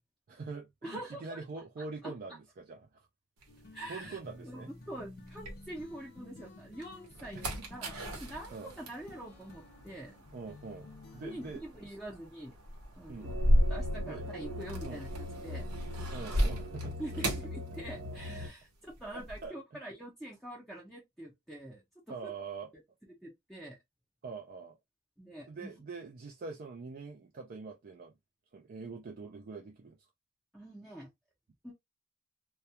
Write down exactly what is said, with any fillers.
いきなり放り込んだんですか、じゃあ。放り込んだんですね。そう、完全に放り込んでしまった。よんさいの時から何とかなるやろうと思って、うんうん、でででも言わずに、うん、明日からタイ行くよみたいな感じで見て、ちょっとあなた今日から幼稚園変わるからねって言って、ちょっと連れてって、ああででで実際そのにねん経った今っていうのは、その英語ってどれぐらいできるんですか？あのね。